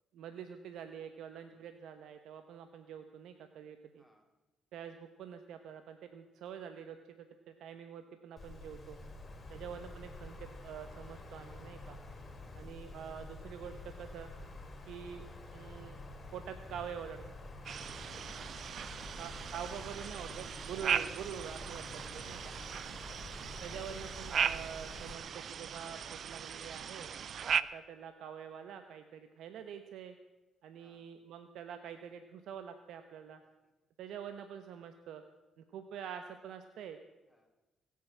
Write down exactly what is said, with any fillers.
मधली सुट्टी झाली आहे किंवा लंच ब्रेक झाला आहे, तेव्हा पण आपण जेवतो नाही का कधी-कधी. हां. त्यावेळेस भूक पण नसते आपल्याला, पण ते एक सवय झाली रोजची, तर त्या टायमिंगवरती पण आपण जेवतो. त्याच्यावरनं पण एक संकेत अ, समजतो आम्ही नाही का. आणि अ, दुसरी गोष्ट कसं, की अं, पोटात कावळे ओरडतात. का कावकं करून नाही ओरडत, गुरूर, गुरूर असं ओरडतात ते नाही का. त्याच्यावरनं पण अ, समजतं की बाबा भूक लागलेली आहे. आता त्याला कावळेवाला काहीतरी खायला द्यायचंय हां. आणि मग त्याला काहीतरी ठुसावं लागतंय आपल्याला. त्याच्यावरनं पण समजतं. आणि खूप वेळा असं पण असतंय हां.